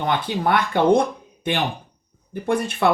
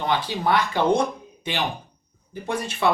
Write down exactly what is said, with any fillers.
Então aqui marca o tempo. Depois a gente fala